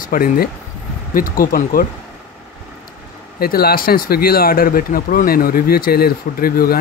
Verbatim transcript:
పడింది with coupon code. అయితే last time స్విగ్గీలో ఆర్డర్ పెట్టినప్పుడు నేను రివ్యూ చేయలేదు, ఫుడ్ రివ్యూ కానీ